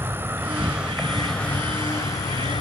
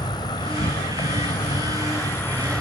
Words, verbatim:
(no speech)